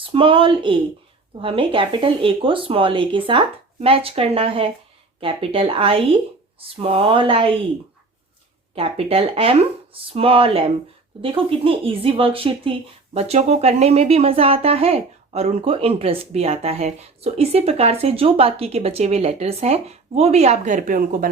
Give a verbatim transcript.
Small ए, तो हमें capital A को स्मॉल ए के साथ मैच करना है। Capital I small I, capital M small M. तो देखो कितनी इजी वर्कशीट थी, बच्चों को करने में भी मजा आता है और उनको इंटरेस्ट भी आता है। सो इसी प्रकार से जो बाकी के बचे हुए लेटर्स हैं वो भी आप घर पे उनको बना